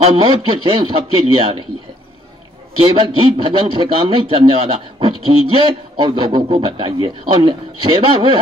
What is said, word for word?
और मौत की ट्रेन सबके लिए आ रही है। केवल गीत भजन से काम नहीं चलने वाला, कुछ कीजिए और लोगों को बताइए। और सेवा वो